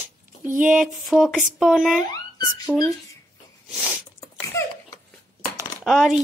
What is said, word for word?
ये एक फोक स्पून है स्पून और